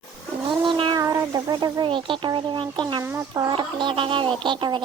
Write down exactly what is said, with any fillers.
ನಿನ್ನೆ ಅವರು ದುಬು ದುಬು ವಿಕೆಟ್ ಹೋಗಿವಂತೆ ನಮ್ಮ ಪವರ್ ಪ್ಲೇದಾಗ ವಿಕೆಟ್ ಹೋಗಿದೆ.